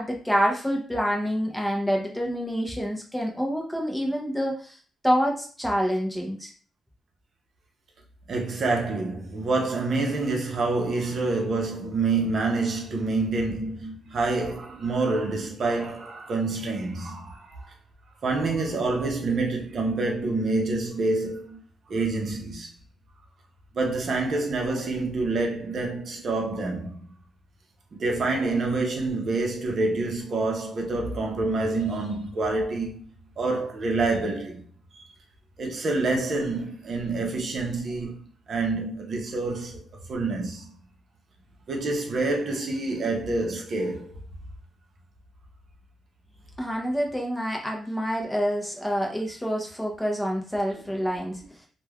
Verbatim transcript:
The careful planning and uh, determinations can overcome even the thoughts challengings. Exactly. What's amazing is how Israel was ma- managed to maintain high moral despite constraints. Funding is always limited compared to major space agencies, but the scientists never seem to let that stop them. They find innovation ways to reduce costs without compromising on quality or reliability. It's a lesson in efficiency and resourcefulness, which is rare to see at the scale. Another thing I admire is uh, ISRO's focus on self reliance.